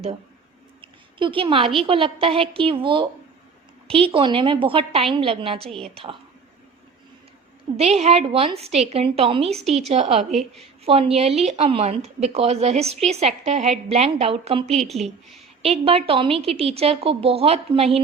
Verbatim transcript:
क्योंकि मार्गी को लगता है कि वो ठीक होने में बहुत टाइम लगना चाहिए था। They had once taken Tommy's teacher away for nearly a month because the history sector had blanked out completely. एक बार टॉमी की टीचर को बहुत महीनों